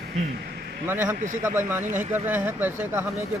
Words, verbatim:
मैंने हम किसी का बेईमानी नहीं कर रहे हैं, पैसे का हमने